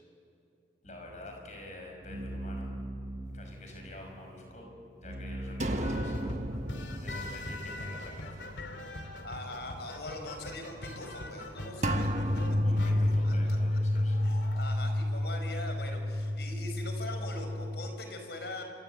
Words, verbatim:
La verdad que Pedro, hermano, casi que sería un molusco, ya que los animales de esa especie tienen otra cabeza. Ah, bueno, no sería un pitufo, ¿no? Un pitufo, entonces. Ah, y cómo haría, bueno, y, y si no fuera molusco, ponte que fuera